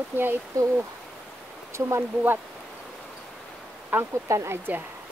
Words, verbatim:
niya itu cuman buat angkutan aja.